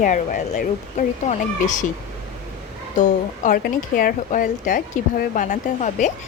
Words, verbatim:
Hair অয়েলের উপকারিতা অনেক বেশি। তো অর্গানিক হেয়ার অয়েলটা কিভাবে বানাতে হবে